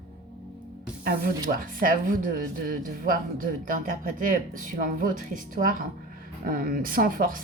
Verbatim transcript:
À vous de voir. C'est à vous de, de, de voir, de, d'interpréter suivant votre histoire, hein, euh, sans forcer.